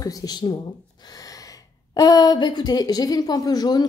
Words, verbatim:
que c'est chinois. Euh, bah écoutez, j'ai fait une peau un peu jaune